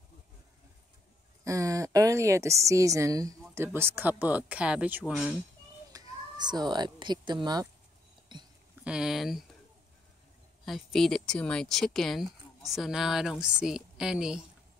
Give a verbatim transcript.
Uh, earlier this season, there was a couple of cabbage worms, so I picked them up and I feed it to my chicken. So now I don't see any